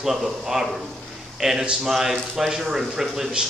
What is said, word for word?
Club of Auburn, and it's my pleasure and privilege